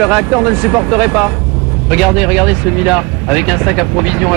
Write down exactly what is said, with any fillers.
Le réacteur ne le supporterait pas. Regardez, regardez celui-là, avec un sac à provisions.